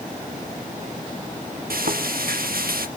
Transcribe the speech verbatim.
(no speech)